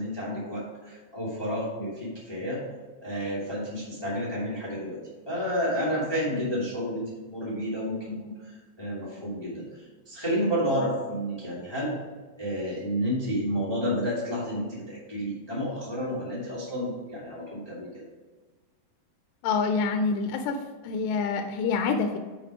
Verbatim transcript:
أنتِ عندِك وقت أو فراغ بيفيد كفاية، آآ، فأنتِ مش مستعجلة تعملي حاجة دلوقتي، فأنا فاهم جدًا الشعور اللي أنتِ بتمُرّي بيه ده، وممكن يكون آآ، مفهوم جدًا. بس خلّيني برضه أعرف منِّك يعني هل آآ، إن أنتِ الموضوع ده بدأتِ تلاحظي إن أنتِ بتأجّليه ده مؤخرًا والّا أنتِ أصلًا يعني على طول بتعملي كده؟ آه، يعني للأسف هي هي عادة فيّا.